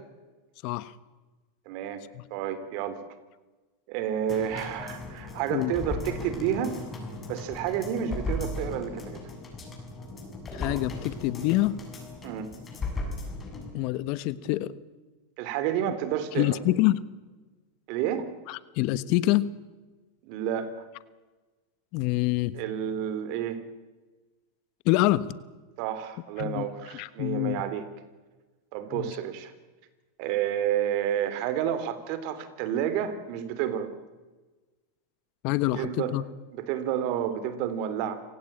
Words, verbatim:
صح. تمام، طيب يلا. آه حاجة بتقدر تكتب بيها بس الحاجة دي مش بتقدر تقرا اللي كتبتها. حاجة بتكتب بيها مم. وما تقدرش تقرا. الحاجة دي ما بتقدرش تقرا. الأستيكة. الايه؟ الأستيكة. لا. مم. ال ايه؟ القلم. صح، الله ينور، مية مية عليك. طب بص يا باشا، آه حاجة لو حطيتها في التلاجة مش بتبرد. حاجة لو بتفضل حطيتها بتفضل اه بتفضل مولعة.